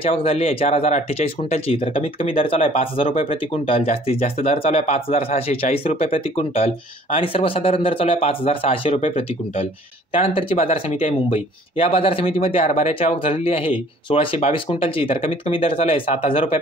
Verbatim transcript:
आवक झाली आहे चार हजार अठ्ठेचाळीस क्विंटलची, तर कमीत कमी दर चालू आहे पाच हजार रुपये प्रति क्विंटल, जास्तीत जास्त दर चालू आहे पाच हजार सहाशे चाळीस रुपये प्रति क्विंटल आणि सर्वसाधारण दर चालू आहे पाच हजार सहाशे रुपये प्रति क्विंटल। त्यानंतरची बाजार समिती आहे मुंबई। या बाजार समितीमध्ये हरभऱ्याची आवक झालेली आहे सोळाशे बावीस क्विंटलची, तर कमीत कमी दर चालू आहे सात हजार रुपये